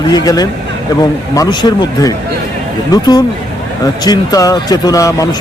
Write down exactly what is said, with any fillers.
নিয়ে গেলেন এবং মানুষের মধ্যে নতুন চিন্তা চেতনা মানুষ